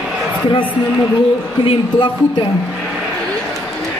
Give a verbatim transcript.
В красном углу Клим Плахута.